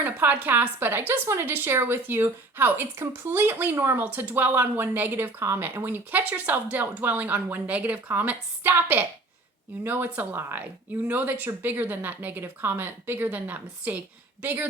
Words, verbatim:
in a podcast, but I just wanted to share with you how it's completely normal to dwell on one negative comment. And when you catch yourself de- dwelling on one negative comment, stop it. You know it's a lie. You know that you're bigger than that negative comment, bigger than that mistake, bigger